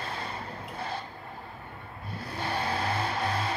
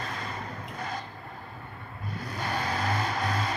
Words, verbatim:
(no speech)